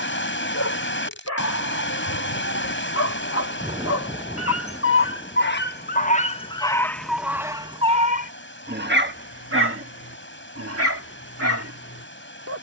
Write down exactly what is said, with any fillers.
(no speech)